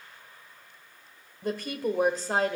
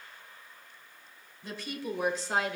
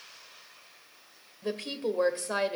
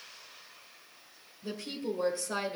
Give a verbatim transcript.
The people were excited